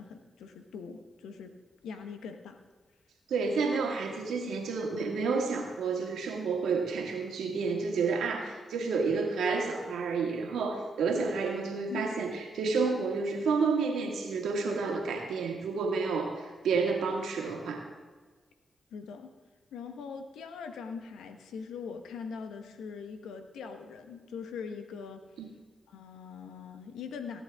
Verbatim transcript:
很就是多，就是压力更大。对，在没有孩子之前就没没有想过，就是生活会产生巨变，就觉得啊，就是有一个可爱的小孩而已。然后有了小孩以后，就会发现这生活就是方方面面其实都受到了改变。如果没有别人的帮持的话，是的，然后第二张牌，其实我看到的是一个吊人，就是一个，呃，一个男